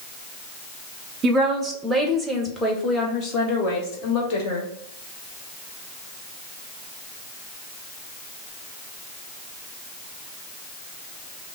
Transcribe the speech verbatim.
He rose, laid his hands playfully on her slender waist, and looked at her.